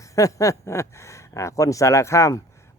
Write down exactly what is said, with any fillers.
คนสารคาม